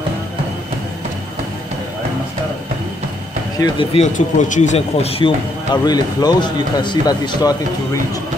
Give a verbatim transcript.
Here the V O two produce and consume are really close. You can see that it's starting to reach